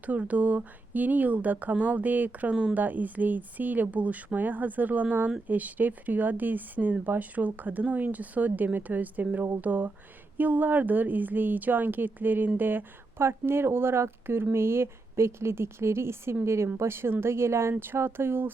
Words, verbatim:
tutturduğu yeni yılda Kanal D ekranında izleyicisiyle buluşmaya hazırlanan Eşref Rüya dizisinin başrol kadın oyuncusu Demet Özdemir oldu. Yıllardır izleyici anketlerinde partner olarak görmeyi bekledikleri isimlerin başında gelen Çağatay Ulusoy